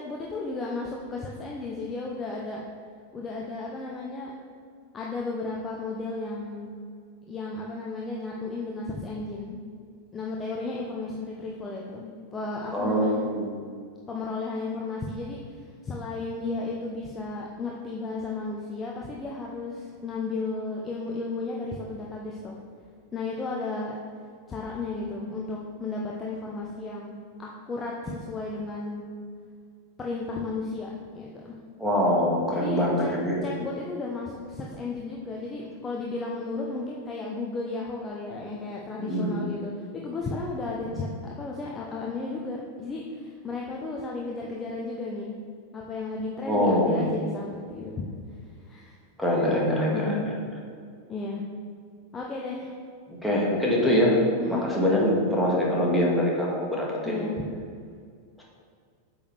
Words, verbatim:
tersebut itu juga masuk ke search engine sih, dia udah ada udah ada apa namanya ada beberapa model yang yang apa namanya nyatuin dengan search engine. Nama teorinya information retrieval itu Pe, apa namanya pemerolehan informasi. Jadi selain dia itu bisa ngerti bahasa manusia, pasti dia harus ngambil ilmu-ilmunya dari suatu database toh. Nah itu ada caranya gitu untuk mendapatkan informasi yang akurat sesuai dengan perintah manusia gitu. Wow, keren banget ya. Chatbot itu udah masuk search engine juga. Jadi kalau dibilang menurut mungkin kayak Google, Yahoo kali ya, yang kayak tradisional hmm. gitu. Tapi Google sekarang udah ada chat apa maksudnya L L M-nya juga. Jadi mereka tuh saling kejar-kejaran juga nih. Apa yang lagi tren oh. diambil aja di sana gitu. Keren, keren, keren, keren. Iya. Oke deh. Oke, mungkin itu ya. Makasih banyak informasi teknologi yang dari kamu berdapatin.